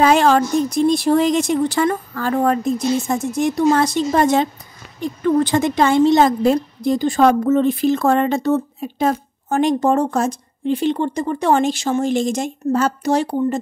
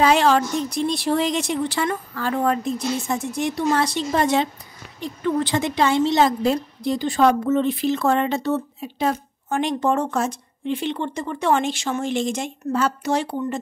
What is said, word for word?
প্রায় অর্ধেক জিনিস হয়ে গেছে গুছানো, আরও অর্ধেক জিনিস আছে। যেহেতু মাসিক বাজার একটু গুছাতে টাইমই লাগবে, যেহেতু সবগুলো রিফিল করাটা তো একটা অনেক বড় কাজ, রিফিল করতে করতে অনেক সময় লেগে যায়, ভাবতে হয় কোনটা